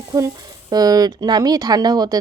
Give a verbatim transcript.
এখন নামিয়ে ঠান্ডা হতে